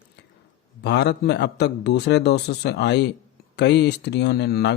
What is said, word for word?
भारत में अब तक दूसरे देशों से आई कई स्त्रियों ने